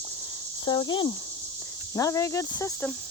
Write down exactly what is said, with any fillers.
So again, not a very good system.